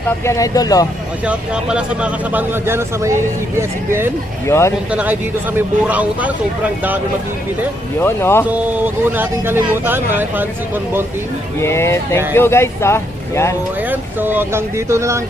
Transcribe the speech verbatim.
Top yan, idol, oh. O, shout nga pala sa mga kasabang nga dyan sa may C B S C B N. Yun. Punta na kayo dito sa may Burautan. Sobrang dami mabibili. Yun, oh. So, wag ko natin kalimutan, may Fancy Conbon team. Yes, thank yan. you guys, ha. Yan. So, ayan. So, hanggang dito na lang.